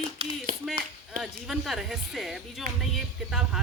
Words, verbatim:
कि इसमें जीवन का रहस्य है। अभी जो हमने ये किताब